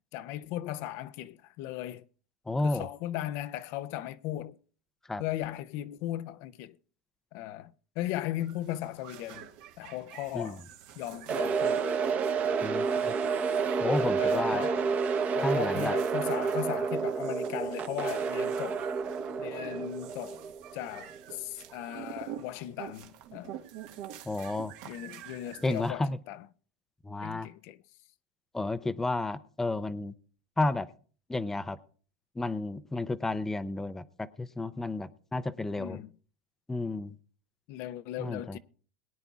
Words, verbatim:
จะไม่พูดภาษาอังกฤษเลยโอ้คือเขาพูดได้นะแต่เขาจะไม่พูดครัเพื่อบอยากให้พี่พูดอังกฤษเอ่อเพื่ออยากให้พี่พูดภาษาสวีเดนแต่โค้ชพ่ออืมยอมพูดอืมโอ้ผมคิดว่าถ้าอย่างนั้นแบบภาษาภาษาอังกฤษแบบอเมริกันเลยเพราะว่าเรียนจบเรียนจบจากอ่าวอชิงตันอ่าโอ้ University เก่ง of มาก Washington ว้าเก่งผมก็คิดว่า เออมันถ้าแบบอย่างเงี้ยครับ มันมันคือการเรียนโดยแบบ practice เนาะมันแบบน่าจะเป็นๆอืเร็ว มอืม เร็วเร็วน่าสเร็นวใจจริง